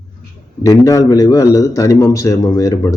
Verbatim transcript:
Tyndall விளைவு அல்லது தனிமம் சேர்மம் வேறுபடுத்துதல்.